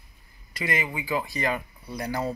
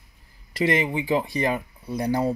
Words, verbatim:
Today we got here Lenovo